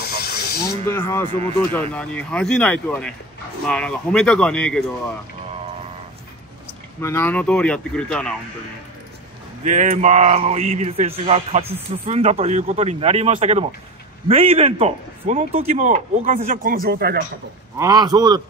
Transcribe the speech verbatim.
本当にハースも父ちゃん何恥じないとはね、まあなんか褒めたくはねえけど、まあ名の通りやってくれたな本当に。でまああのイービル選手が勝ち進んだということになりましたけども、メインイベントその時も王冠選手はこの状態だったと。ああそうだっ